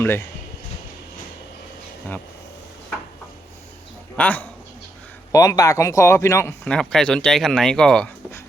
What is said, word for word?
เลยนะครับอ่ะพร้อมปากพร้อมคอครับพี่น้องนะครับใครสนใจคันไหนก็